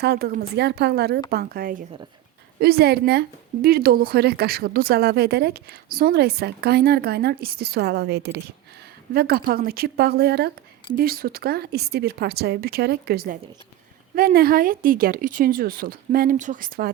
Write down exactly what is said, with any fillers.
saldığımız yarpaqları bankaya yığırıq. Üzərinə bir dolu xörək qaşığı duz əlavə edərək, sonra isə qaynar-qaynar isti su əlavə edirik və qapağını kip bağlayaraq bir sutka isti bir parçaya bükərək gözlədirik. Və nəhayət digər üçüncü usul, mənim çox istifadə